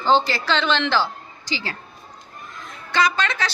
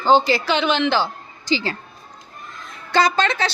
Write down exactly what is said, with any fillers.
Okay करवंद, ठीक है। कापड